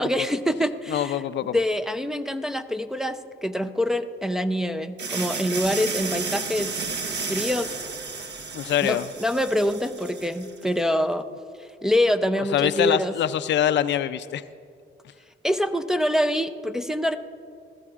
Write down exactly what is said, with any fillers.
Ok. No, poco, poco. De, a mí me encantan las películas que transcurren en la nieve, como en lugares, en paisajes fríos. ¿En serio? No, no me preguntes por qué, pero leo también o sea, muchos libros. La, la Sociedad de la Nieve, ¿viste? Esa justo no la vi, porque siendo